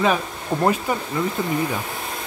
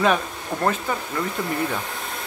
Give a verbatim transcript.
Una como esta no he visto en mi vida.